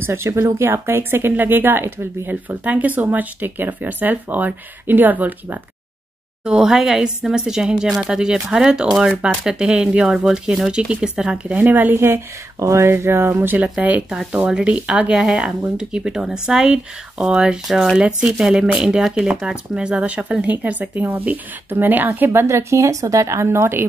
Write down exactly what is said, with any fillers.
Searchable होगी, आपका एक सेकेंड लगेगा, it will be helpful. Thank you so much, take care of your self. और इंडिया और वर्ल्ड की बात तो हाय गाइस, नमस्ते, जय हिंद, जय माता दी, जय भारत। और बात करते हैं इंडिया और वर्ल्ड की एनर्जी की किस तरह की रहने वाली है। और uh, मुझे लगता है एक कार्ड तो ऑलरेडी आ गया है, I am going to keep it on a side. और लेट्स uh, सी, पहले मैं इंडिया के लिए कार्ड्स मैं ज़्यादा शफल नहीं कर सकती हूँ अभी, तो मैंने आंखें बंद रखी हैं so that I am not